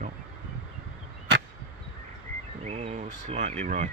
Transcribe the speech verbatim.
Oh, slightly right.